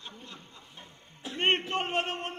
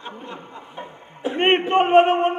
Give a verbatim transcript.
நீ சொல்வது